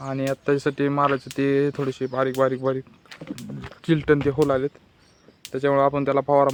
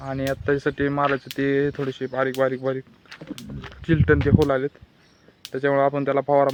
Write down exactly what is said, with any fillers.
आणि आत्ता त्यासाठी मारायचं ते थोडेसे बारीक बारीक बारीक चिलटन ते होल आलेत, त्याच्यामुळे आपण त्याला फवारा